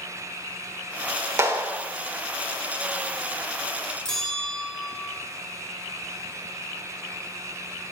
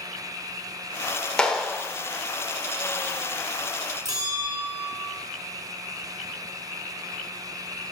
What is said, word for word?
(no speech)